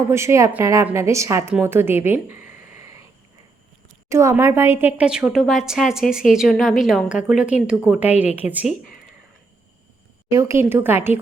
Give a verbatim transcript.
অবশ্যই আপনারা আপনাদের স্বাদ মতো দেবেন। তো আমার বাড়িতে একটা ছোট বাচ্চা আছে, সেই জন্য আমি লঙ্কাগুলো কিন্তু গোটাই রেখেছি। এও কিন্তু গাঠি